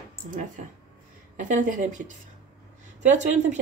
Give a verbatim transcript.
هنا مثلا مثلا تحت مشتف ثلاث سوالف